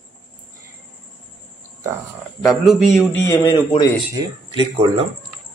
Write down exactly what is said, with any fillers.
W B U D M এর উপরে এসে ক্লিক করলাম।